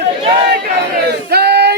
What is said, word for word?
Jai Congress.